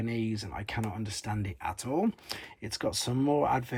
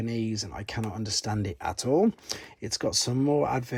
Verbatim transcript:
and I cannot understand it at all. It's got some more adverts